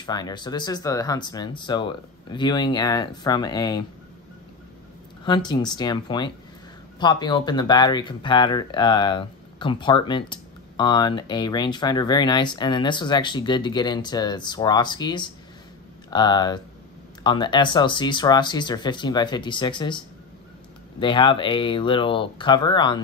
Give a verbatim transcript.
finder. So this is the Huntsman. So viewing at from a hunting standpoint, popping open the battery compatter, uh, compartment on a rangefinder, very nice. And then this was actually good to get into Swarovskis. Uh, on the S L C Swarovskis, they're fifteen by fifty-sixes. They have a little cover on